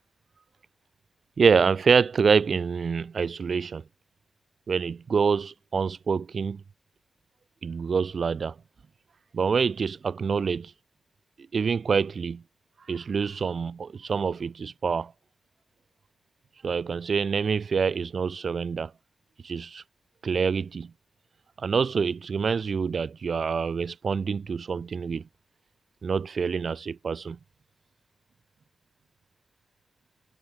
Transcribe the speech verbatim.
Yeah, and fear thrive in isolation. When it goes unspoken, it grows louder. But when it is acknowledged, even quietly, it loses some some of its power. So I can say naming fear is not surrender; it is clarity, and also it reminds you that you are responding to something real, not failing as a person.